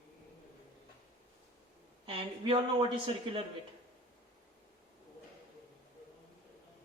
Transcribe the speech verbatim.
And we all know what is circular weight.